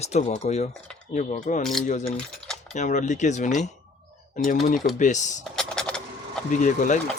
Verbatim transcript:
यस्तो भएको यो यो भएको अनि यो जुन यहाँबाट लिकेज हुने अनि यो मुनिको बेस बिग्रेको लागि